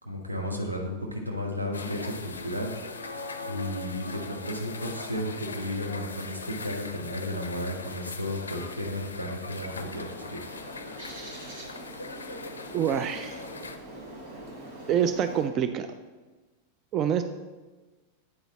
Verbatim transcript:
como que vamos a hablar un poquito más la experiencia cultural y pues un consejo que diga en este tema que me enamora con esto, ¿por qué no me parece nada de Guay. Está complicado. Honest,